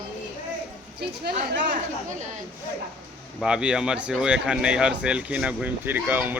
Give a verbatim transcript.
भाभी हमर से हो एखन नैहर से एलखिन घूम फिर के